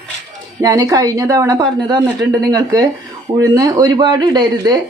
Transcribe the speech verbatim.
ഞാൻ കഴിഞ്ഞ തവണ പറഞ്ഞു തന്നിട്ടുണ്ട് നിങ്ങൾക്ക്, ഉഴുന്ന് ഒരുപാട് ഇടരുത്,